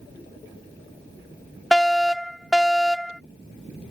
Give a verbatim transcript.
(no speech)